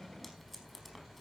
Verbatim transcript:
(no speech)